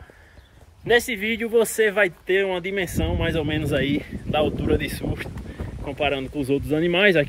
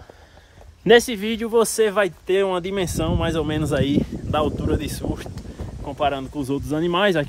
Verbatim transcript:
Nesse vídeo você vai ter uma dimensão mais ou menos aí da altura de surto, comparando com os outros animais.